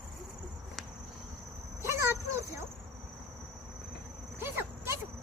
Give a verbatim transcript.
계속 앞으로 오세요. 계속 계속